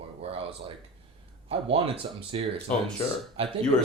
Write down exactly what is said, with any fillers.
point where I was like, I wanted something serious. And oh, sure. I think you were